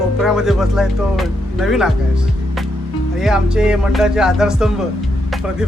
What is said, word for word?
कोपऱ्यामध्ये बसलाय तो नवीन आकाश. हे आमचे मंडळाचे आधारस्तंभ प्रदीप